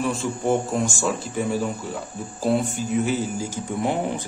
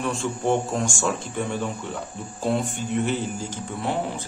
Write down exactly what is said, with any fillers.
Dans ce port console qui permet donc de configurer l'équipement.